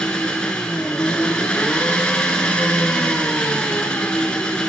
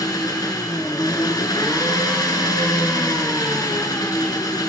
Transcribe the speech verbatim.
(no speech)